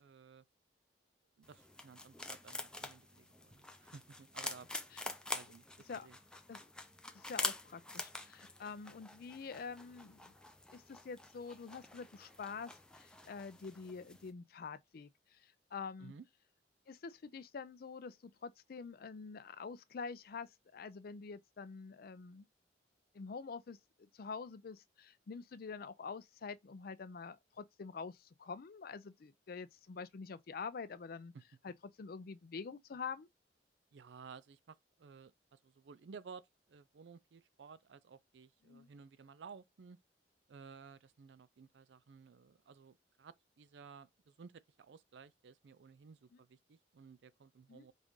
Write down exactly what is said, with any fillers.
Eee, das finansam gefördert werden. Oder weiß ich nicht, Ist ja, deswegen. das ist ja auch praktisch. Ähm, und wie ähm, ist es jetzt so, du hast gesagt, du sparst äh, dir die, den Fahrtweg. Ähm, Mhm. Ist es für dich dann so, dass du trotzdem einen Ausgleich hast? Also wenn du jetzt dann ähm, im Homeoffice zu Hause bist, nimmst du dir dann auch Auszeiten, um halt dann mal trotzdem rauszukommen? Also d der jetzt zum Beispiel nicht auf die Arbeit, aber dann halt trotzdem irgendwie Bewegung zu haben? Ja, also ich mache, äh, also sowohl in der Wort äh, Wohnung viel Sport, als auch gehe ich äh, Mhm. hin und wieder mal laufen. Äh, das sind dann auf jeden Fall Sachen, äh, also gerade dieser gesundheitliche Ausgleich, der ist mir ohnehin Mhm. super wichtig und der kommt im Mhm. Homeoffice